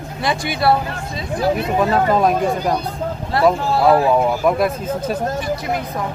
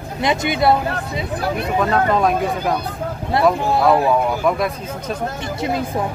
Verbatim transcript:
Neçə uyda almışsınız? Yusuf, nakla olan göstərəmiz. Nakla olan? Ava, ava. Balqarskiy sumkası? iki min son.